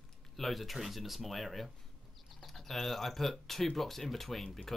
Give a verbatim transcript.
loads of trees in a small area. Uh, I put two blocks in between because